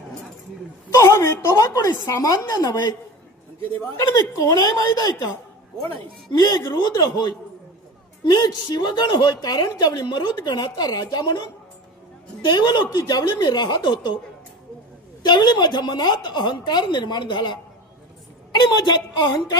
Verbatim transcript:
तो हा विठोबा कोणी सामान्य नव्हे, कारण मी कोण आहे माहित आहे का? कोण आहे? मी एक रुद्र होय, मी एक शिवगण होय. कारण ज्यावेळी मरुद गणाचा राजा म्हणून देवलोकी ज्यावेळी मी राहत होतो त्यावेळी माझ्या मनात अहंकार निर्माण झाला आणि माझ्यात अहंकार